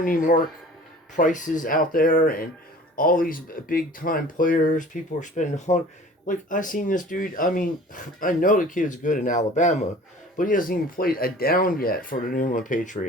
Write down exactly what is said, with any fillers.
New Mark prices out there, and all these big time players, people are spending hundred. Like, I seen this dude. I mean, I know the kid's good in Alabama, but he hasn't even played a down yet for the New England Patriots.